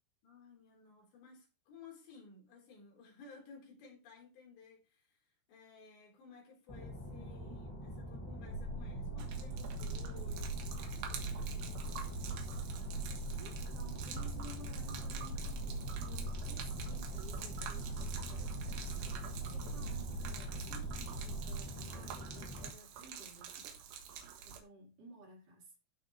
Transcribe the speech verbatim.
Ai, minha nossa, mas como assim? Assim, eu tenho que tentar entender é, como é que foi esse, essa tua conversa com eles. Quanto tempo foi? Então, foi uma conversa muito específica, a gente consegue separar assim, essa, essa parte da história em dois, assim. Então, uma hora atrás.